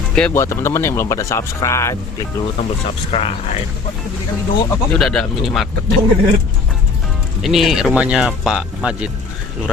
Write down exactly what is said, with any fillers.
Oke, buat teman-teman yang belum pada subscribe, klik dulu tombol subscribe. Ini udah ada minimarket ya. Ini rumahnya Pak Majid.